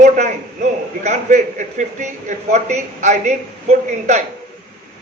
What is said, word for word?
More time. No, we can't wait. At fifty, at forty, I need food in time.